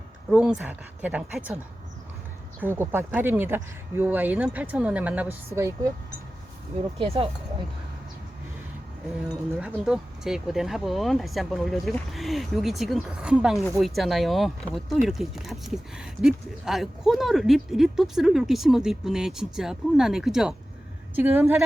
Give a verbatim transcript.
롱사과 개당 팔천 원. 구 곱하기 팔입니다. 요 아이는 팔천 원에 만나보실 수가 있고요. 이렇게 해서 오늘 화분도 재입고된 화분 다시 한번 올려드리고, 여기 지금 금방 요거 있잖아요. 요것도 이렇게 합식이 립, 아 코너를 립 립톱스를 이렇게 심어도 이쁘네. 진짜 폼나네, 그죠? 지금 사장